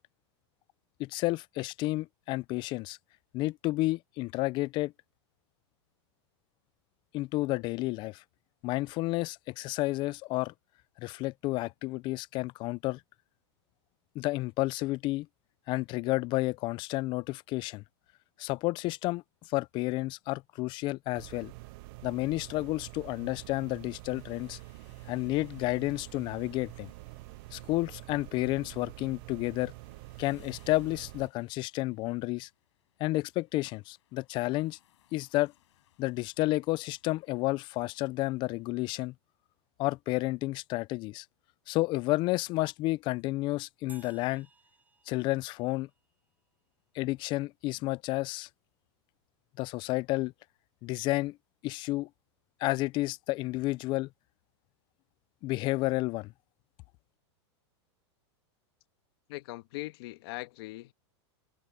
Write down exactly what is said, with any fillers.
Itself, esteem and patience need to be integrated into the daily life. Mindfulness exercises or reflective activities can counter the impulsivity and triggered by a constant notification. Support system for parents are crucial as well. The many struggles to understand the digital trends and need guidance to navigate them. Schools and parents working together can establish the consistent boundaries and expectations. The challenge is that the digital ecosystem evolves faster than the regulation or parenting strategies. So awareness must be continuous in the land. Children's phone addiction is much as the societal design issue as it is the individual behavioral one. I completely agree.